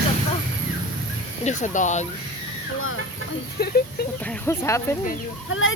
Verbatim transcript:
There's a dog. Hello. What the hell is happening? Hello.